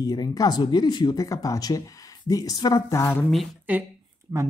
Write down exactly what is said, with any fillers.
In caso di rifiuto è capace di sfrattarmi e